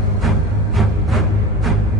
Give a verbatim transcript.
(no speech)